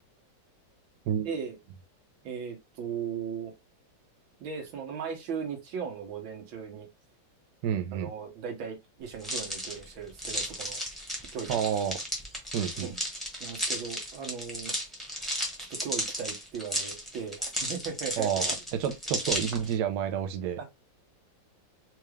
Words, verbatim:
うん。で、えーっと、で、その毎週日曜の午前中に、うん、うん。あの、大体一緒に病院に行くようにしてるんですけど、そこの教ああ、うん、うん。育なんですけど、あの、ちょっと今日行きたいって言われて、ああ、じゃあちょ、ちょっと一日じゃ前倒しで。あ